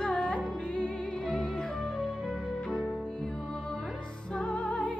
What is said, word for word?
Let me your side.